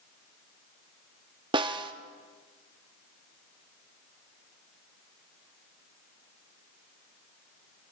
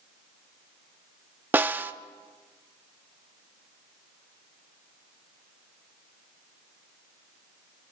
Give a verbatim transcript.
(no speech)